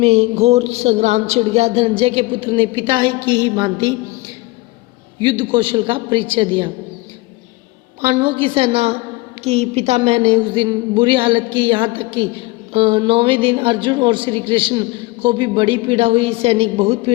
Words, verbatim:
में घोर संग्राम छिड़ गया। धनंजय के पुत्र ने पिता की ही भांति युद्ध कौशल का परिचय दिया। पांडवों की सेना की पितामह ने उस दिन बुरी हालत की, यहाँ तक कि नौवें दिन अर्जुन और श्री कृष्ण को भी बड़ी पीड़ा हुई। सैनिक बहुत